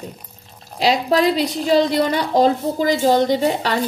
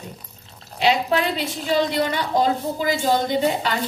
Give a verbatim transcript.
একবারে বেশি জল দিও না, অল্প করে জল দেবে। আর